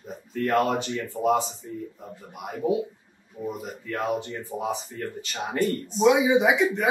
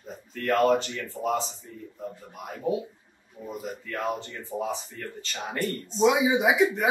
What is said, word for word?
the theology and philosophy of the Bible, or the theology and philosophy of the Chinese? Well, you know, that could that